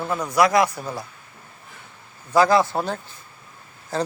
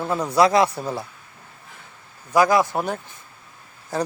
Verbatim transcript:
মানে জায়গা আছে মেলা, জায়গা আছে অনেক।